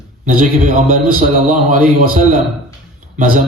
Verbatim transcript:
Necə ki Peyğəmbərimiz sallallahu aleyhi və səlləm